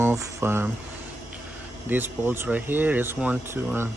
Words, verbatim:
of um, these bolts right here is one, two, and